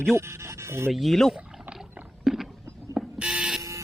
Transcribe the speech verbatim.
dụ là gì lúc